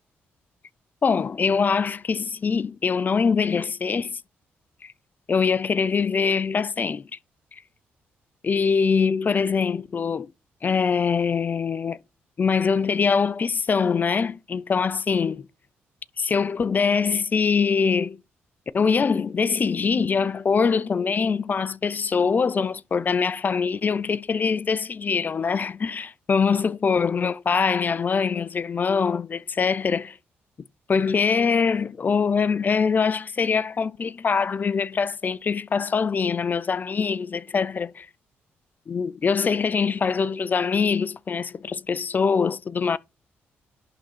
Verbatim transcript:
Bom, eu acho que se eu não envelhecesse, eu ia querer viver para sempre. E, por exemplo, é, mas eu teria a opção, né? Então, assim, se eu pudesse, eu ia decidir de acordo também com as pessoas, vamos supor, da minha família, o que que eles decidiram, né? Vamos supor, meu pai, minha mãe, meus irmãos, etcétera. Porque o- é- é- eu acho que seria complicado viver para sempre e ficar sozinha, né? Meus amigos, etcétera. Eu sei que a gente faz outros amigos, conhece outras pessoas, tudo mais.